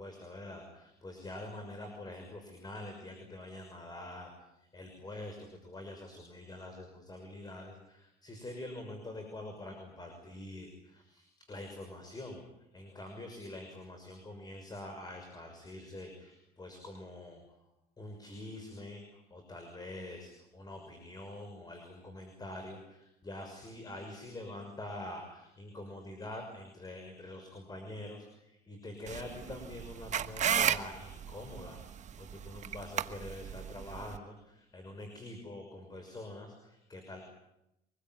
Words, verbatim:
¿verdad? Pues ya de manera, por ejemplo, final, el día que te vayan a dar el puesto, que tú vayas a asumir ya las responsabilidades, sí sería el momento adecuado para compartir la información. En cambio, si la información comienza a esparcirse, pues como un chisme o tal vez una opinión o algún comentario, ya sí, ahí sí levanta incomodidad entre, entre los compañeros y te crea a ti también una atmósfera incómoda, porque tú no vas a querer estar trabajando en un equipo con personas que tal